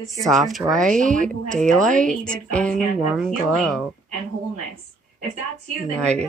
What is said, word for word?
soft white, daylight, and warm glow. And wholeness. If that's you, then nice.